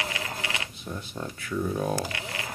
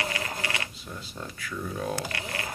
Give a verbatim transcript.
So that's not true at all.